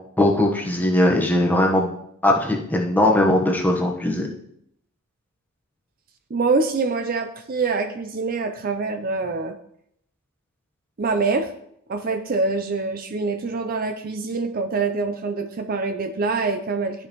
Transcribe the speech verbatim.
beaucoup cuisiné et j'ai vraiment appris énormément de choses en cuisine. Moi aussi, moi j'ai appris à cuisiner à travers euh, ma mère. En fait, euh, je, je suis née toujours dans la cuisine quand elle était en train de préparer des plats et comme elle